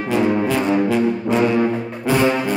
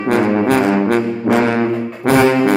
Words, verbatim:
(no speech)